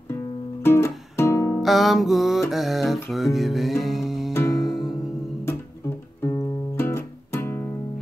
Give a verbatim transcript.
I'm good at forgiving.